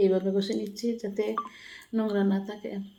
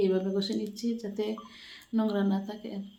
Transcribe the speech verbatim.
এইভাবে ঘষে নিচ্ছি যাতে নোংরা না থাকে।